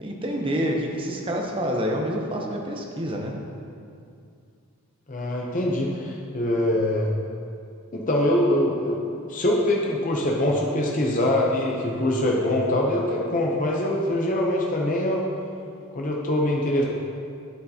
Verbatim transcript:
entender o que que esses caras fazem. Aí eu mesmo faço minha pesquisa, né? Ah, entendi. É, Então, eu, eu- eu- se eu ver que o curso é bom, se eu pesquisar ali que o curso é bom e tal, daí eu até compro. Mas eu, eu geralmente também, eu, quando eu estou me interessando